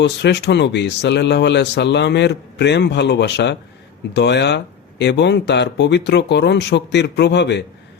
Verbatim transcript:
ও শ্রেষ্ঠ নবী সাল্লাল্লাহু আলাইহি সাল্লামের প্রেম ভালোবাসা, দয়া এবং তার পবিত্রকরণ শক্তির প্রভাবে